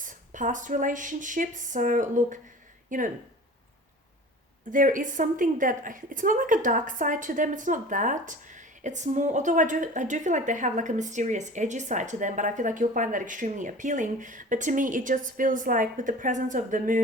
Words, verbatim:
past relationships. So look, you know, there is something that, it's not like a dark side to them. It's not that. It's more, although I do I do feel like they have like a mysterious, edgy side to them, but I feel like you'll find that extremely appealing. But to me, it just feels like with the presence of the moon,